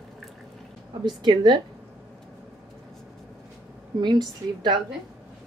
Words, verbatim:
अब इसके अंदर मिंट स्लीव डाल दें।